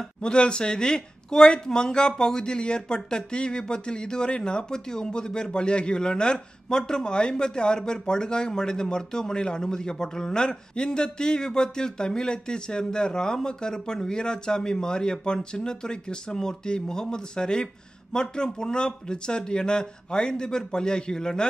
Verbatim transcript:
முதல் செய்தி, குவைத் மங்கா பகுதியில் ஏற்பட்ட தீ விபத்தில் இதுவரை நாற்பத்தி ஒன்பது பேர் பலியாகியுள்ளனர் மற்றும் ஐம்பத்தி ஆறு பேர் படுகாயமடைந்து மருத்துவமனையில் அனுமதிக்கப்பட்டுள்ளனர். இந்த தீ விபத்தில் தமிழகத்தை சேர்ந்த ராம கருப்பன், வீராசாமி மாரியப்பன், சின்னத்துறை கிருஷ்ணமூர்த்தி, முகமது ஷரீப் மற்றும் புன்னாப் ரிச்சர்ட் என ஐந்து பேர் பலியாகியுள்ளனர்.